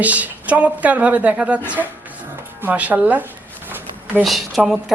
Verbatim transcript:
বেশ চমৎকারভাবে দেখা যাচ্ছে, মাশাআল্লাহ বেশ চমৎকার।